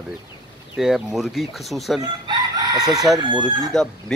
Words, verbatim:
ते मुर्गी खसूसन असल सर मुर्गी दा